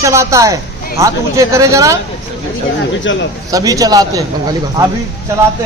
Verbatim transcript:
चलाता है, हाथ ऊंचे करे जरा, सभी चलाते हैं, अभी चलाते